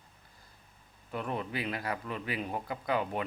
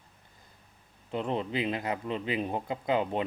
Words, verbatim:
ตัวรูดวิ่งนะครับรูดวิ่งหกกับเก้าบน